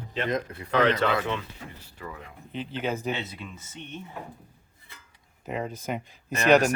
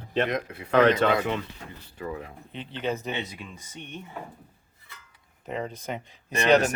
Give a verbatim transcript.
Yep. yep. If you find right, that rod, you, you just throw it out. You, you guys did. As you can see, they are the same. You they see how the